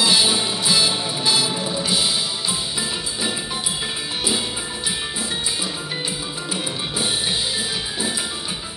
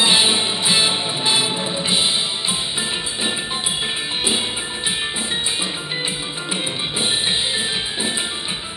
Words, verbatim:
(no speech)